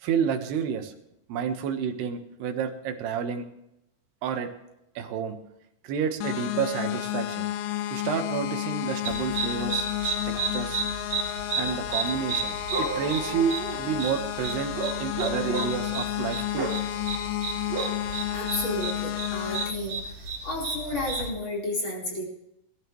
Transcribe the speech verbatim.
feel luxurious. Mindful eating, whether a traveling or at a home, creates a deeper satisfaction. You start noticing the stubble flavors, textures, and the combination. It trains you to be more present in other areas of life too. Absolutely. I think of food as a multi-sensory